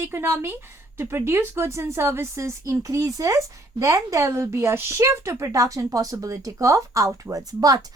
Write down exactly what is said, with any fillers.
economy to produce goods and services increases, then there will be a shift of production possibility curve outwards. But